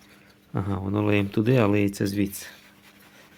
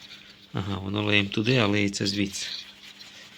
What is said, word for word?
Ага, воно лиємо туди, а лиється звідси.